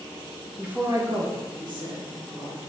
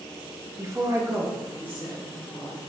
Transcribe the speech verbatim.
"Before I go," he said, and paused.